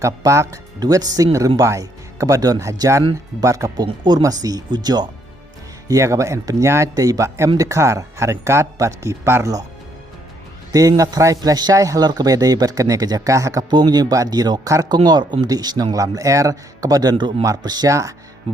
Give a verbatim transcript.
kapak duet sing rembai kabadon hajan bat kapung urmasi ujo. Ia kaba en penyaj te iba em dekar harengkat bat ki parlo. Te ngatrai flashai halor kabedai bat kene kejakah kapung yang ba diro kar kongor umdi snong lam ler kabadon ru mar persya